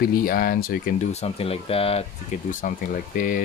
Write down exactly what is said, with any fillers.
pilian. So you can do something like that, you can do something like this.